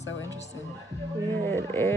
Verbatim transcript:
So interesting. Yeah, it is.